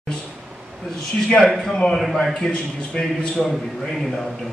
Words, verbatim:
She's got to come on in my kitchen because, baby, it's going to be raining outdoors.